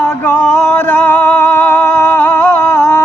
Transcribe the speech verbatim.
Sagra